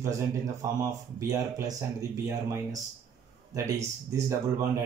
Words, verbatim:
present in the form of Br plus and the Br minus. That is, this double bond